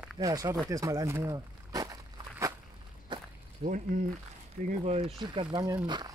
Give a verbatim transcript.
Ja, schaut euch das mal an hier. Hier unten gegenüber Stuttgart-Wangen